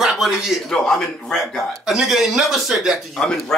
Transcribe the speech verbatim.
Rap of the year. No, I'm in Rap God. A nigga ain't never said that to you. I'm in Rap